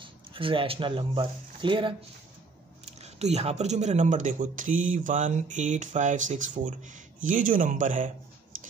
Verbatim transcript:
Rational number. Clear है? तो यहाँ पर जो मेरा नंबर देखो three one eight five six four, ये जो नंबर है